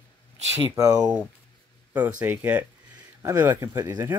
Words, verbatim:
cheapo Bose kit. Maybe I can put these in here.